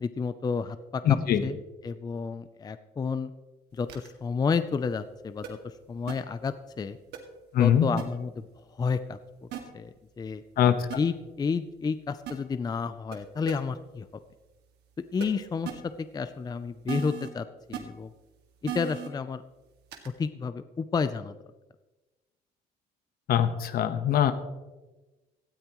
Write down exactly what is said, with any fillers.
রীতিমতো হাত-পা জি। কাঁপছে এবং এখন যত সময় চলে যাচ্ছে বা যত সময় আগাচ্ছে, হুম। তত আমার মধ্যে ভয় কাজ করছে যে আচ্ছা। এই এই এই কাজটা যদি না হয় তাহলে আমার কি হবে? তো এই সমস্যা থেকে আসলে আমি বের হতে চাচ্ছি এবং এটার আসলে আমার সঠিকভাবে উপায় জানা দরকার। আচ্ছা, না